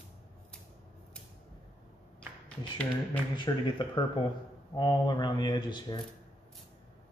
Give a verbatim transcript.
Make sure, making sure to get the purple all around the edges here.